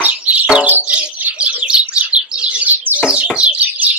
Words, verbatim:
(no speech)